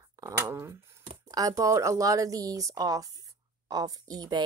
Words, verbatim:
Um, I bought a lot of these off, off eBay.